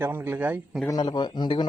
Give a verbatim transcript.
Sekarang beli lagi, ndikun nala ndikun